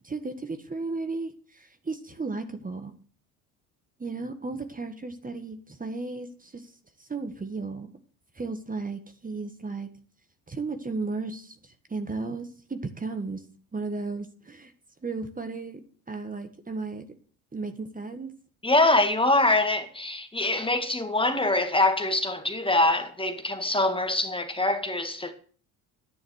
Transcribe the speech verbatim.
too good to be true, maybe. He's too likable. You know, all the characters that he plays, just so real. Feels like he's like too much immersed in those. He becomes one of those. It's real funny. Uh, like, am I making sense? Yeah, you are, and it it makes you wonder if actors don't do that. They become so immersed in their characters that